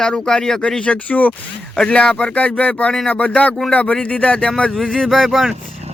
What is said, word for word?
સારું કાર્ય કરી શકશું. એટલે આ પ્રકાશભાઈ પાણીના બધા કુંડા ભરી દીધા, તેમજ વિજયભાઈ પણ